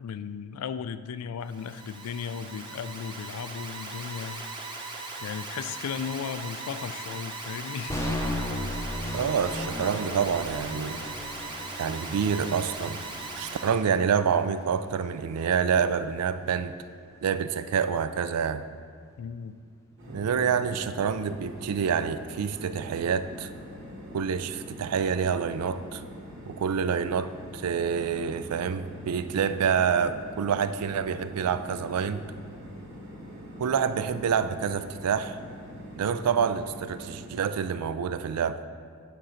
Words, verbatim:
من أول الدنيا وواحد من آخر الدنيا، وبيتقابلوا وبيلعبوا الدنيا. يعني تحس كده إن هو منفصل شوية، فاهمني؟ اه الشطرنج طبعا يعني يعني كبير اصلا. الشطرنج يعني لعبة عميقة اكتر من ان هي لعبة بناء بند، لعبة ذكاء وهكذا يعني. مم. غير يعني الشطرنج بيبتدي يعني في افتتاحيات، كل ش- افتتاحية ليها لاينات، وكل لاينات آه، فاهم بيتلعب بيها. كل واحد فينا بيحب يلعب كذا لاين، كل واحد بيحب يلعب بكذا افتتاح. ده غير طبعا الاستراتيجيات اللي موجودة في اللعبة.